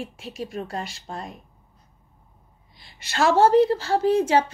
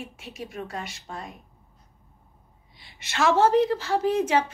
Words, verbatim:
থেকে প্রকাশ পায় স্বাভাবিকভাবে যা